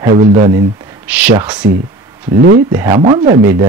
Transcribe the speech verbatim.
هەوڵدانین شخصی لێ هەمان دەمێدا